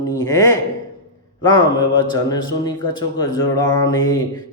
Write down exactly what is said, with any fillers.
है। राम वचन सुनी कछुक जुड़ाने।